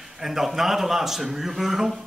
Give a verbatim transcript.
En dat na de laatste muurbeugel